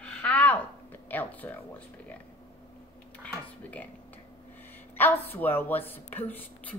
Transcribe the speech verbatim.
how the Elsewhere was begun has begun. Elsewhere was supposed to